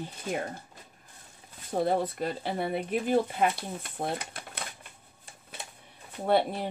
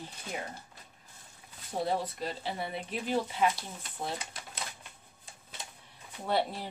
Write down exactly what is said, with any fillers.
here. So that was good. And then they give you a packing slip letting you